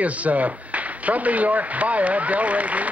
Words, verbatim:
is uh, from New York, Baya Del Rey.